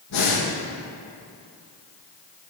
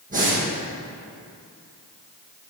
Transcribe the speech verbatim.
(no speech)